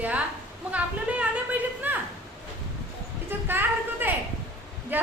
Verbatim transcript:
मग आपल्यालाही आल्या पाहिजेत ना, त्याच्यात काय हरकत आहे?